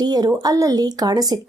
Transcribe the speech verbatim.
ಟಿಯರು ಅಲ್ಲಲ್ಲಿ ಕಾಣಸಿಗ್ತಾರೆ.